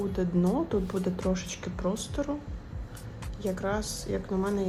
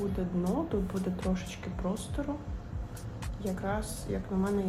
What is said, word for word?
Буде дно, тут буде трошечки простору. Якраз, як на мене,